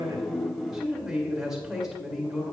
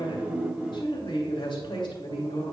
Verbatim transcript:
Opportunity that has placed many good